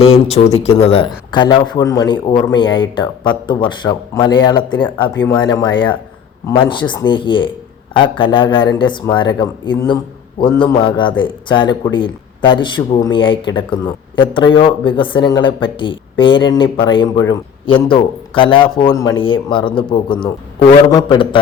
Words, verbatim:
ഞാൻ ചോദിക്കുന്നത് കലാഭവൻ മണി ഓർമ്മയായിട്ട് പത്തു വർഷം. മലയാളത്തിന് അഭിമാനമായ മനുഷ്യസ്നേഹിയെ ആ കലാകാരൻ്റെ സ്മാരകം ഇന്നും ഒന്നുമാകാതെ ചാലക്കുടിയിൽ തരിശുഭൂമിയായി കിടക്കുന്നു. എത്രയോ വികസനങ്ങളെപ്പറ്റി പേരെണ്ണി പറയുമ്പോഴും എന്തോ കലാഭവൻ മണിയെ മറന്നുപോകുന്നു. ഓർമ്മപ്പെടുത്താൻ